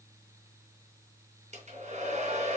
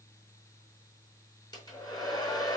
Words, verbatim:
(no speech)